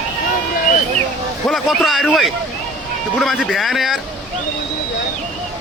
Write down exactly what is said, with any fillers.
खोला कत्रो आएर भाइ त्यो बुढो मान्छे भ्याएन यार